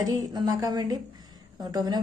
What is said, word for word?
അരി നന്നാക്കാൻ വേണ്ടി ടൊവിനോ